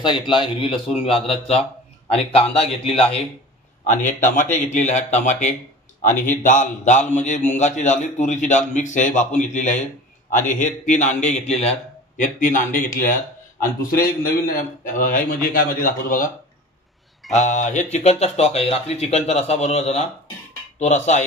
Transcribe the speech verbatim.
घेतला हिरवी लसूण गाजराचा आणि कांदा घेतलेला आहे आणि हे टमाटे घेतलेले आहेत टमाटे आणि ही दाल दाल म्हणजे मुंगाची डाळ तुरीची डाळ मिक्स आहे वापून घेतलेली आहे आणि हे तीन अंडे घेतलेले आहेत हे तीन अंडे घेतलेले आहेत आणि दुसरे एक नवीन आहे म्हणजे काय म्हणजे दाखवतो बघा हे चिकनचा स्टॉक आहे रात्री चिकनचा रस्सा बनवला ना तो रस्सा आहे